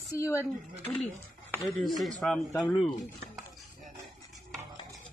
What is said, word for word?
See you in Uli. eighty-six from Damlu.